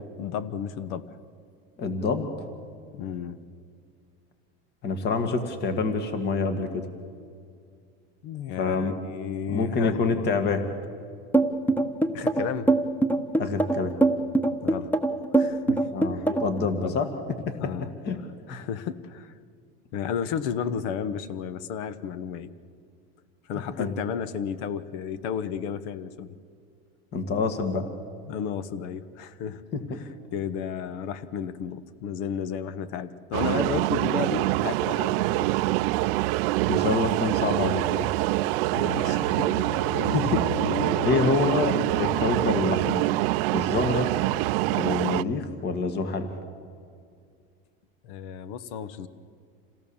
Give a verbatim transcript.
الضب مش الضبع. الضب. امم انا بصراحه ما شفتش تعبان بيشرب ميه قبل كده، يعني فممكن يكون التعبان. اخر كلام. اخر الكلام غلط. اه يبقى الضب صح. انا ما شفتش برضه تعبان بيشرب ميه، بس انا عارف المعلومه ايه، فانا حطيت التعبان عشان يتوه يتوه الاجابه فعلا شويه. انت قاصد بقى. انا قاصد ايوه. كده راحت منك النقطه، ما زلنا زي ما احنا تعادل. طب انا عايز اقول ايه هو الكوكب الاحمر؟ الزهره ولا المريخ ولا زحل؟ آه بص هو مش